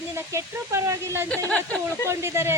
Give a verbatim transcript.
ನಿನ್ನ ಕೆಟ್ಟರು ಪರವಾಗಿಲ್ಲ ಅಂತ ಇವತ್ತು ಉಳ್ಕೊಂಡಿದ್ದಾರೆ.